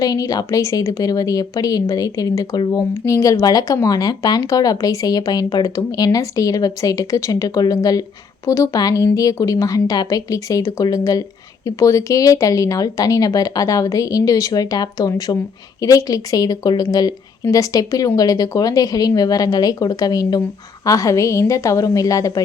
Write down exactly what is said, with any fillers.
ஆன்லைனில் அப்ளை செய்து பெறுவது எப்படி என்பதை தெரிந்து கொள்வோம். நீங்கள் வழக்கமான பான் கார்டு அப்ளை செய்ய பயன்படுத்தும் என் எஸ் டி எல் வெப்சைட்டுக்கு சென்று கொள்ளுங்கள். புது பான் இந்திய குடிமகன் டேப்பை கிளிக் செய்து கொள்ளுங்கள். இப்போது கீழே தள்ளினால் தனிநபர் அதாவது இண்டிவிஜுவல் டேப் தோன்றும். இதை கிளிக் செய்து கொள்ளுங்கள். இந்த ஸ்டெப்பில் உங்களது குழந்தைகளின் விவரங்களை கொடுக்க வேண்டும். ஆகவே எந்த தவறும் இல்லாதபடி